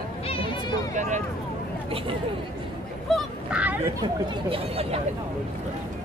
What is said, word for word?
Puta!